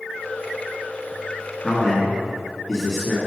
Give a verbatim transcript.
How many is this girl?